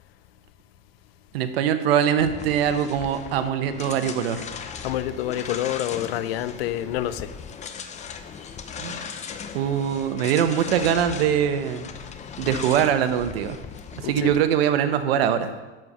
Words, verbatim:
En español probablemente algo como amuleto variocolor. Amuleto variocolor o radiante, no lo sé. Uh, me dieron muchas ganas de, de jugar hablando contigo. Así que sí. Yo creo que voy a ponerme a jugar ahora.